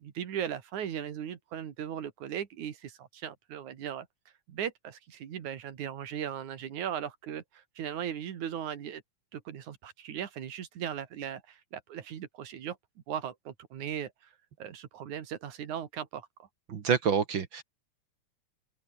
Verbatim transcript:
Du début à la fin et j'ai résolu le problème devant le collègue et il s'est senti un peu, on va dire, heu, bête parce qu'il s'est dit: «Bah, je viens de déranger un ingénieur», alors que finalement il avait juste besoin d'y de connaissances particulières. Fallait juste lire la la la la fiche de procédure pour pouvoir, heu, contourner, heu, ce problème, cet incident ou qu'importe, quoi. D'accord, OK.